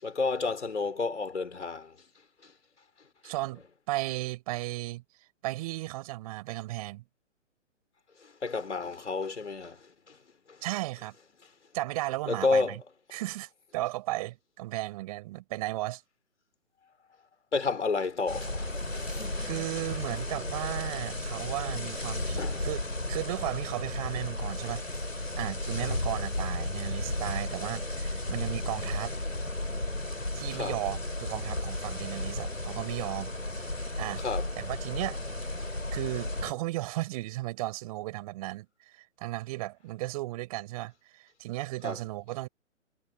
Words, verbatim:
แล้วก็จอห์นสโนว์ก็ออกเดินทางจอห์นไปไปไปที่เขาจากมาไปกำแพงไปกับหมาของเขาใช่ไหมครับใช่ครับจำไม่ได้แล้วว่าหมาไปไหมแต่ว่าเขาไปกำแพงเหมือนกันไปไนท์วอชไปทำอะไรต่อคือเหมือนกับว่าเขาว่ามีความผิดคือคือด้วยความที่เขาไปฆ่าแม่มังกรใช่ป่ะอ่าคือแม่มังกรอ่ะตายเนี่ยลิสตายแต่ว่ามันยังมีกองทัพที่ไม่ยอมคือกองทัพของฝั่งเดนาริสเขาก็ไม่ยอมอ่าแต่ว่าทีเนี้ยคือเขาก็ไม่ยอมว่าอยู่ดีทำไมจอห์นสโนว์ไปทำแบบนั้นทั้งๆที่แบบมันก็สู้มาด้วยกันใช่ป่ะทีเนี้ยคือจอห์นสโนว์ก็ต้อง